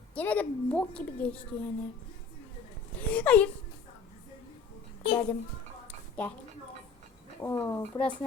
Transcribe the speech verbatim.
Yine de bok gibi geçti yani. Hayır. Geldim. Gel. Oo, burası